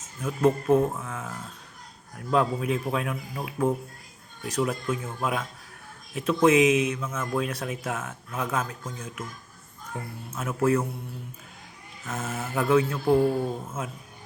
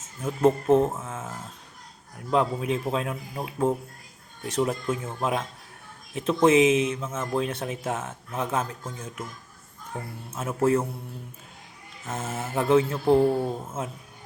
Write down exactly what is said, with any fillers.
notebook po, uh, halimbawa bumili po kayo ng notebook, isulat po nyo para ito po ay mga buhay na salita at makagamit po nyo ito kung ano po yung uh, gagawin nyo po uh,